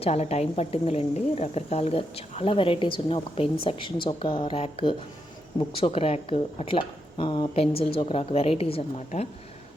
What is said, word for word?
చాలా టైం పట్టిందిలేండి. రకరకాలుగా చాలా వెరైటీస్ ఉన్నాయి. ఒక పెన్ సెక్షన్స్ ఒక ర్యాక్, బుక్స్ ఒక ర్యాక్, అట్లా పెన్సిల్స్ ఒక ర్యాక్, వెరైటీస్ అనమాట.